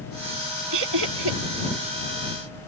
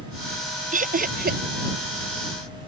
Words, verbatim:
(no speech)